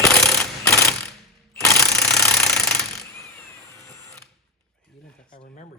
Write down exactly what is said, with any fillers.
Even if I remember